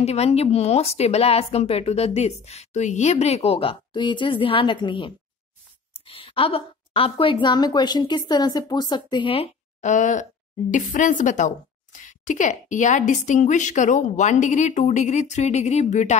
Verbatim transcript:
One ये most stable है as compare to the this, तो ये ब्रेक होगा, तो ये चीज ध्यान रखनी है। अब आपको एग्जाम में क्वेश्चन किस तरह से पूछ सकते हैं, डिफरेंस बताओ, ठीक है, या डिस्टिंग्विश करो one degree, two degree, three degree butyl